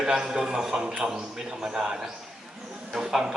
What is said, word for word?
การโดนมาฟังธรรมไม่ธรรมดานะเราฟัง